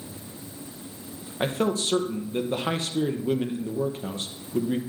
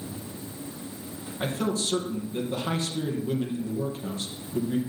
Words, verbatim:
I felt certain that the high-spirited women in the workhouse would reap